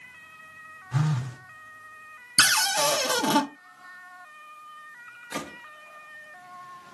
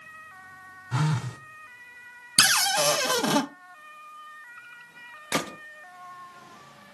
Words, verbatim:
(no speech)